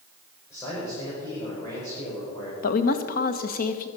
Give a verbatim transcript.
The site of the stampede on a grand scale required. But we must pause to say a few